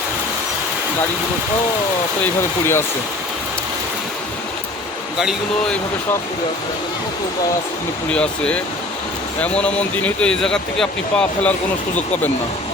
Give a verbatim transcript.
গাড়িগুলো সব এইভাবে পড়ে আছে, গাড়িগুলো এইভাবে সব পড়ে আছে, কত গাছ পড়ে আছে। এমন এমন দিন হয়তো এই জায়গা থেকে আপনি পা ফেলার কোনো সুযোগ পাবেন না।